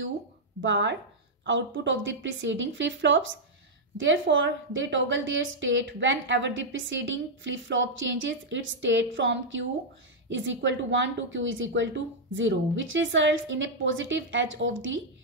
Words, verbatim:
Q bar, output of the preceding flip-flops. Therefore, they toggle their state whenever the preceding flip-flop changes its state from Q is equal to one to Q is equal to zero, which results in a positive edge of the